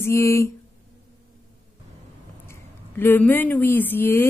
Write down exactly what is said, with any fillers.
Le menuisier